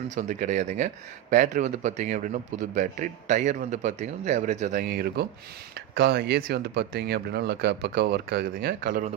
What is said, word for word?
வந்து கிடையாதுங்க. பேட்ரி வந்து பார்த்திங்க அப்படின்னா புது பேட்ரி. டயர் வந்து பார்த்திங்கன்னா கொஞ்சம் ஆவரேஜாக தாங்க இருக்கும். கா ஏசி வந்து பார்த்திங்க அப்படின்னா நல்லா க பக்காவாக ஒர்க் ஆகுதுங்க. கலர் வந்து